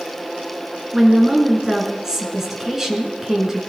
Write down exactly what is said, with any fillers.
When the moment of sophistication came to